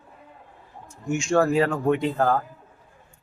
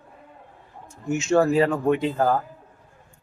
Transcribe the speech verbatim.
উনিশশো নিরানব্বইটি তারা